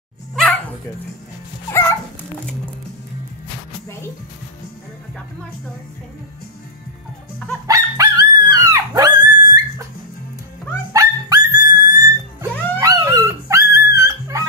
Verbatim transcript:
Okay. Ready? I'll drop the marshmallows.